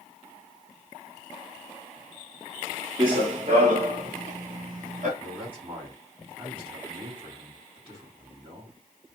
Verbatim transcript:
Lisa, guarda. Ecco, that's mine. I used to have a name for him, a different one, you know?